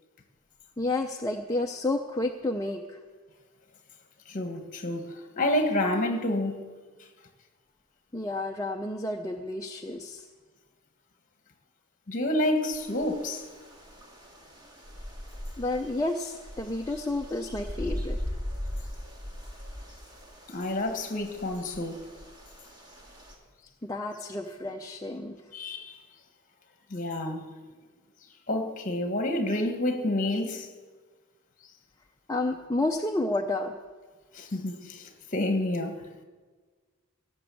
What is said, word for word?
Yes, like they are so quick to make. True, true. I like ramen too. Yeah, ramens are delicious. Do you like soups? Well, yes, tomato soup is my favorite. I love sweet corn soup. That's refreshing. Yeah. Okay, what do you drink with meals? Um, mostly water. Same here.